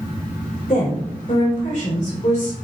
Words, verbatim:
Then her impressions were